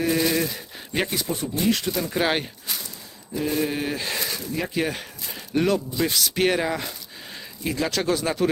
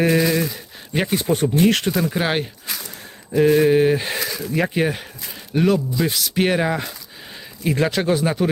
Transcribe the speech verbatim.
w jaki sposób niszczy ten kraj, jakie lobby wspiera i dlaczego z natury